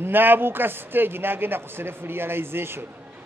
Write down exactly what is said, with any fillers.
n'abuuka stage n'agenda ku self realization